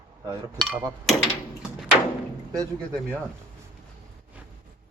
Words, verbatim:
자, 이렇게 잡아 빼주게 되면